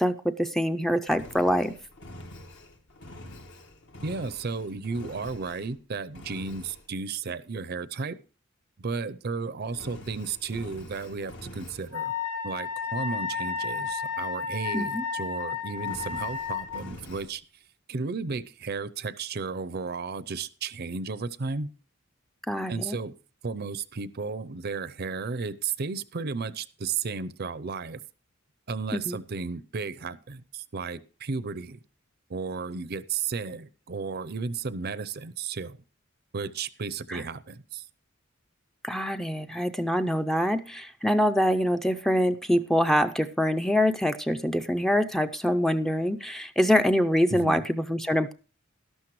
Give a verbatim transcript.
stuck with the same hair type for life. Yeah, so you are right that genes do set your hair type, but there are also things too that we have to consider, like hormone changes, our Mhm. age, or even some health problems, which can really make hair texture overall just change over time. Got And it. so for most people, their hair, it stays pretty much the same throughout life, unless Mhm. something big happens, like puberty, or you get sick, or even some medicines too, which basically happens. Got it. I did not know that. And I know that, you know, different people have different hair textures and different hair types. So I'm wondering, is there any reason why Mhm. people from certain